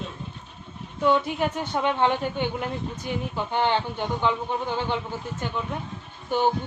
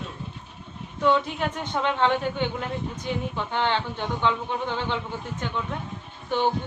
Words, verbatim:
তো ঠিক আছে, সবাই ভালো থেকো। এগুলো আমি গুছিয়ে নিই, কথা এখন যত গল্প করবো তত গল্প করতে ইচ্ছা করবে। তো